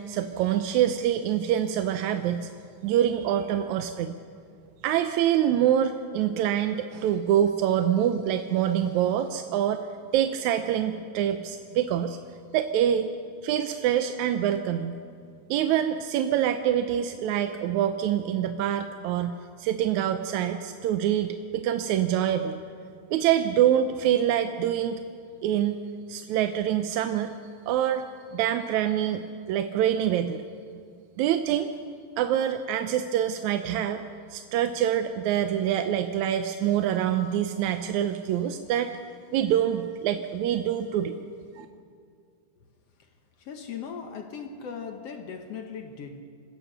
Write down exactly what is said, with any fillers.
subconsciously influence our habits during autumn or spring. I feel more inclined to go for move like morning walks or take cycling trips because the air feels fresh and welcoming. Even simple activities like walking in the park or sitting outside to read becomes enjoyable, which I don't feel like doing in sweltering summer or damp rainy like rainy weather. Do you think our ancestors might have structured their li- like lives more around these natural cues that we don't like we do today? Yes, you know, I think uh, they definitely did.